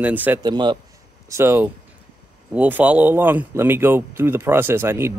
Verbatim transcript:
and then set them up. So we'll follow along. Let me go through the process. I need